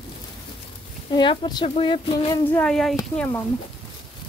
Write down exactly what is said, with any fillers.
Ja potrzebuję pieniędzy, a ja ich nie mam.